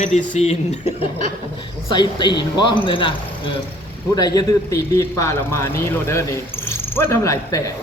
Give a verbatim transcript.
เมดิซีนใส่ตีนพร้อมเลยนะเออผู้ใดจะถือตีดีดปลาละมานี้โรเดอร์นี่ว่าทำลายแตก